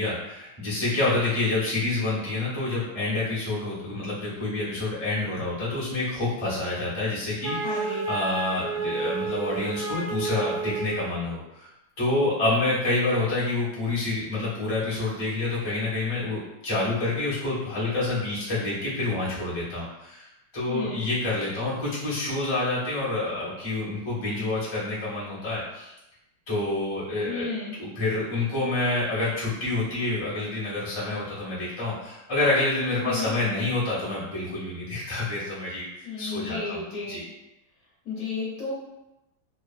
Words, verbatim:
या जिससे क्या होता है देखिए जब सीरीज़ बनती है ना तो जब एंड एपिसोड हो मतलब जब कोई भी एपिसोड एंड हो रहा होता है तो उसमें एक हुक फँसाया जाता है जिससे कि अ, द मतलब ऑडियंस को दूसरा देखने का मन हो। तो अब मैं कई बार होता है कि वो पूरी सीरी मतलब पूरा एपिसोड देख लिया तो कहीं न कहीं मैं वो चालू करके उसको हल्का-सा बीच तक देख के फिर वहाँ छोड़ देता हूँ। तो हुँ। ये कर लेता हूँ और कुछ-कुछ शोज़ आ जाते हैं और अ, कि उनको बिंज वॉच करने का मन होता है तो अ अ, हुँ। तो फिर उनको मैं अगर छुट्टी होती है, अगले दिन अगर समय होता है तो मैं देखता हूँ। अगर अगले दिन मेरे पास समय हुँ। नहीं होता तो मैं बिल्कुल भी नहीं देखता फिर तो मैं ही हुँ, सो जाता जी, हूँ। जी। जी। जी, तो